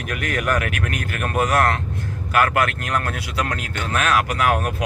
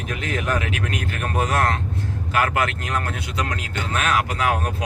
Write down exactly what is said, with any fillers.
சொல்லி எல்லாம் ரெடி பண்ணிக்கிட்டு இருக்கும்போது தான் கார் பார்க்கிங்லாம் கொஞ்சம் சுத்தம் பண்ணிகிட்டு இருந்தேன். அப்போ தான் அவங்க